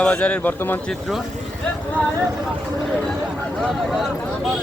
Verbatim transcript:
বাজারের বর্তমান চিত্র।